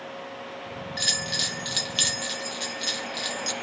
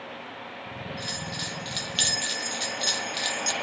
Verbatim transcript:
(no speech)